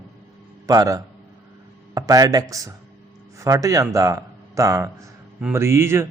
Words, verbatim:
ਪਰ ਅਪੈਂਡਿਕਸ ਫਟ ਜਾਂਦਾ ਤਾਂ ਮਰੀਜ਼